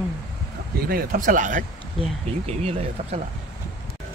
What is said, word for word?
Kiểu này là thấp xá lợi ấy. Dạ. Kiểu kiểu như đây là thấp xá lợi.